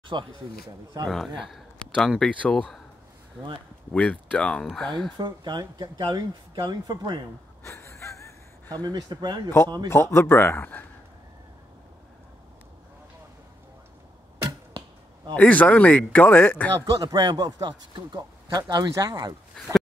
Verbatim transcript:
Looks like it's in the belly. So, right. Now. Dung beetle. Right. With dung. Going for going going going for brown. Come in, Mister Brown. Your pop, time is pop up. the brown. Oh, He's only got it. Yeah, I've got the brown, but I've got, got, got Owen's arrow.